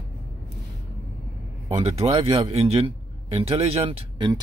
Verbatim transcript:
On the drive you have engine, intelligent, intelligent.